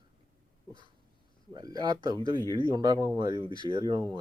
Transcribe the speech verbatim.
വല്ലാത്ത ഇതൊക്കെ എഴുതി ഉണ്ടാക്കണമെന്നാരും ഇത് ഷെയർ ചെയ്യണമെന്ന്